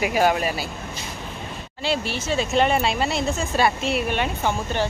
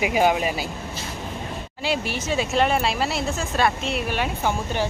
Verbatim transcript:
देखला बेला नहीं माने बीच रे देखला बेला नहीं माने इन द सेंस राती गलानी समुद्र